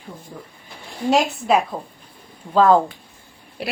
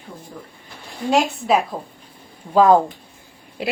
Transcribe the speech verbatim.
সুন্দর। নেক্সট দেখো, ওয়াও, এটা